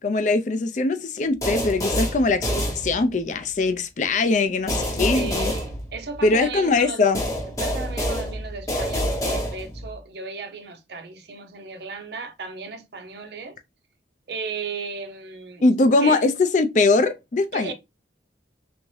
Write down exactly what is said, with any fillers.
Como la diferenciación no se siente, pero quizás como la explicación que ya se explaya y que no sé qué. Eso pero es como eso. Los vinos de España. De hecho, yo veía vinos carísimos en Irlanda, también españoles. Eh, y tú como, que, ¿este es el peor de España?